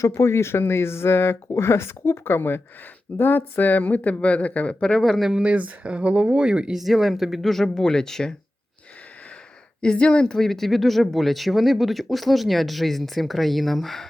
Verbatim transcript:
що повішений з, з кубками, да, це ми тебе таке, перевернемо вниз головою і зробимо тобі дуже боляче. І зробимо тобі дуже боляче. Вони будуть усложняти життя цим країнам.